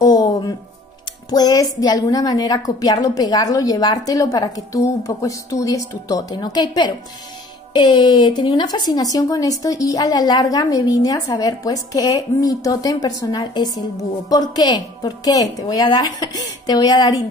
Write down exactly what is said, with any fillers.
o puedes de alguna manera copiarlo, pegarlo, llevártelo para que tú un poco estudies tu tótem, ¿ok? Pero eh, tenía una fascinación con esto y a la larga me vine a saber pues que mi tótem personal es el búho. ¿Por qué? ¿Por qué? Te voy a dar, te voy a dar